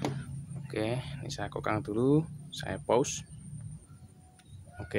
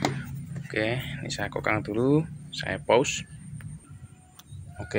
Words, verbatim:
Oke, ini saya kokang dulu, saya pause. Oke.